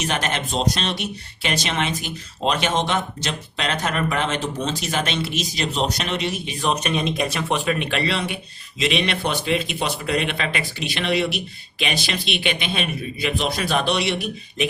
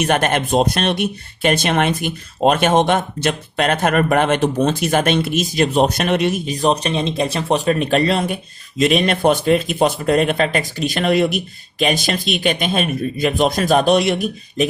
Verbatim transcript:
ज़्यादा एब्जॉर्प्शन होगी calcium ions की, और क्या होगा जब पैराथायरॉयड बढ़ा हुआ है तो बोन्स की ज़्यादा इंक्रीज एब्जॉर्प्शन हो रही होगी, रिजॉर्प्शन यानी कैल्शियम फॉस्फेट निकल रहे होंगे, यूरिन में फॉस्फेट की फॉस्फेटोरिक इफेक्ट एक्सक्रीशन हो रही होगी, कैल्शियम की कहते हैं एब्जॉर्प्शन ज़्यादा हो रही होगी, लेकिन